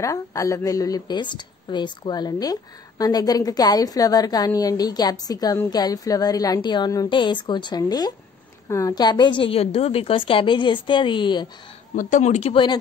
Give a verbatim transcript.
అల్లం వెల్లుల్లి పేస్ట్ వేసుకోవాలండి. మన దగ్గర ఇంకా క్యాలీఫ్లవర్ కానివ్వండి, క్యాప్సికమ్, క్యాలీఫ్లవర్ ఇలాంటివి ఏమైనా ఉంటే వేసుకోవచ్చండి. క్యాబేజ్ వేయొద్దు, బికాస్ క్యాబేజ్ వేస్తే అది మొత్తం ఉడికిపోయిన